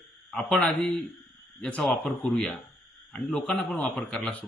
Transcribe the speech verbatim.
आपण आधी याचा वापर करूया आणि लोकांना पण वापर करायला